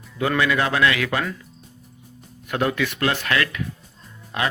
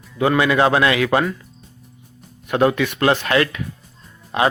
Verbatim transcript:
दोन महिने गाभण आहे ही पण. सदोतीस प्लस हाईट,